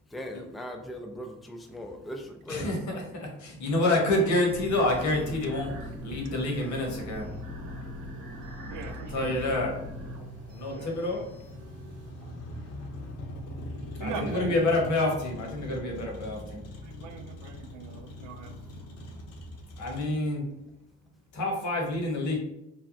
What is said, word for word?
Damn, now Jalen Brooks too small. That's crazy. You know what I could guarantee though? I guarantee they won't lead the league in minutes again. Yeah. I'll tell you that. No Thibodeau. I think they're going to be a better playoff team. I think they're going to be a better playoff team. I mean, top five lead in the league